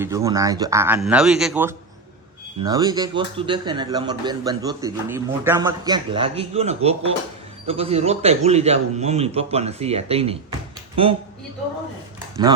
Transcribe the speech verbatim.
જો હું ના જો આ નવી કંઈક વસ્તુ નવી કંઈક વસ્તુ દેખે ને એટલે અમારે બેન બન જોતી ગઈ ને એ મોઢામાં ક્યાંક લાગી ગયો ને ઘોકો તો પછી રોતાય ભૂલી જાવ મમ્મી પપ્પાને સિયા તઈ નહીં હું